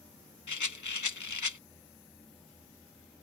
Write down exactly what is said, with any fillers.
(no speech)